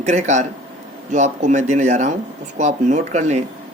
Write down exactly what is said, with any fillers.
गृह कार्य जो आपको मैं देने जा रहा हूँ उसको आप नोट कर लें